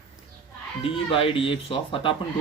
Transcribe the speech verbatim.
D bye D x of, आता आपण